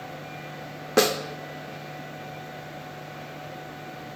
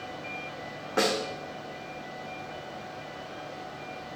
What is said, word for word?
(no speech)